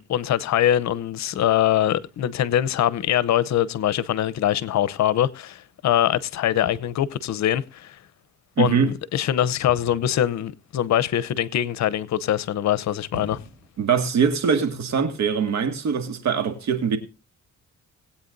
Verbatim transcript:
unterteilen und äh, eine Tendenz haben, eher Leute zum Beispiel von der gleichen Hautfarbe äh, als Teil der eigenen Gruppe zu sehen. Und Mhm. ich finde, das ist quasi so ein bisschen so ein Beispiel für den gegenteiligen Prozess, wenn du weißt, was ich meine. Was jetzt vielleicht interessant wäre, meinst du, das ist bei adoptierten Babys